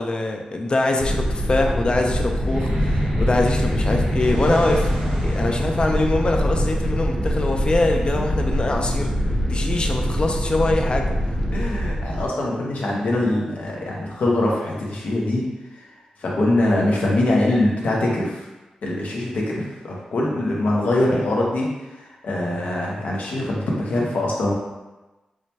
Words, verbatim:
ده عايز يشرب تفاح وده عايز يشرب خوخ وده عايز يشرب مش عارف ايه، وانا واقف انا مش عارف اعمل ايه. المهم انا خلاص زهقت منهم، متدخل هو فيها يا رجاله واحنا بننقي عصير، دي شيشه ما تخلصوا تشربوا اي حاجه. احنا اصلا ما كناش عندنا ال- يعني الخبره في حته الشيشه دي، فكنا مش فاهمين يعني ايه البتاع تكرف، الشيشه تكرف. كل ما نغير الحوارات دي آه يعني الشيشه كانت بتبقى كارفه اصلا.